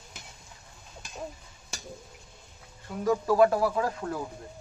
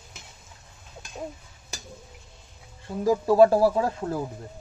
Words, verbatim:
সুন্দর টোবা টোবা করে ফুলে উঠবে।